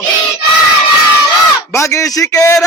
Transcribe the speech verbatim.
বাগি শিখে